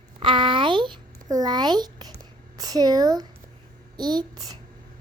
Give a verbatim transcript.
I like to eat